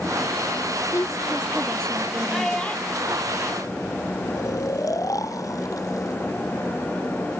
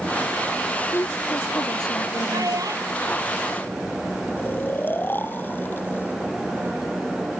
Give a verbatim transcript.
Please press the button when ready.